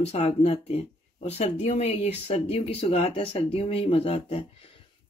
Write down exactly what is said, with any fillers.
साग बनाते हैं। और सर्दियों में ये सर्दियों की सुगात है, सर्दियों में ही मज़ा आता है।